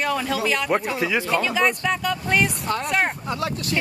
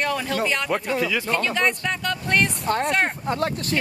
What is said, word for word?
And he'll no, be out what, here. Can you, can you guys back up, please? I Sir. To, I'd like to see